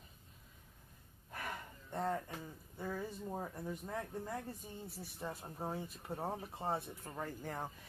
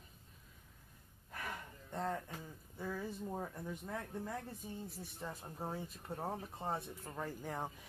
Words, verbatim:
that, and there is more, and there's mag the magazines and stuff I'm going to put all in the closet for right now,